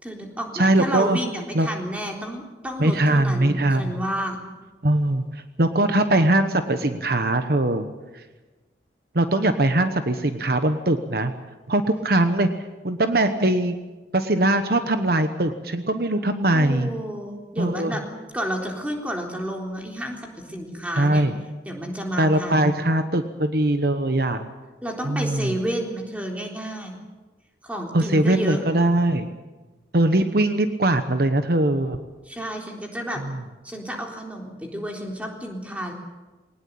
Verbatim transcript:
เธอนึกออกไหมถ้าเราใช่แล้วก็วิ่งอ่ะไม่เราทันแน่ต้องต้องลดไม่ทันเท่านั้นไม่ทันฉันว่าเออแล้วก็ถ้าไปห้างสรรพสินค้าเธอเราต้องอย่าไปห้างสรรพสินค้าบนตึกนะเพราะทุกครั้งเลยอุลตร้าแมนไอ้ก็อดซิลล่าชอบทำลายตึกฉันก็ไม่รู้ทำไมโอ้เออเดี๋ยวมันแบบก่อนเราจะขึ้นก่อนเราจะลงอะไอ้ห้างสรรพสินค้าใช่เนี่ยเดี๋ยวมันจะมาแต่เราทันตายคาตึกพอดีเลยอ่ะเราต้ออืงไปเซมเว่นมาเธอง่ายๆของกินเออเซเว่นก็เยอะ เลยก็ได้เออรีบวิ่งรีบกวาดมาเลยนะเธอใช่ฉันก็จะแบบอืม ฉันจะเอาขนมไปด้วยฉันชอบกินทาน